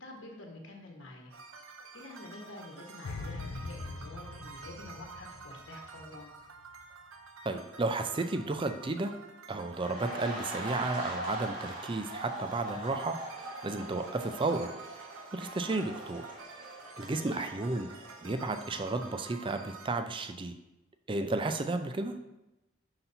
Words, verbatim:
طب بيفضل مكمل معايا الى ان نبات بقى اللي لازم اعملها نهائي الانتظار اني لازم اوقف وارتاح فورا. طيب لو حسيتي بدوخة جديدة أو ضربات قلب سريعة أو عدم تركيز حتى بعد الراحة لازم توقفي فورا وتستشيري دكتور. الجسم أحيانا بيبعت إشارات بسيطة قبل التعب الشديد. إيه، أنت لاحظت ده قبل كده؟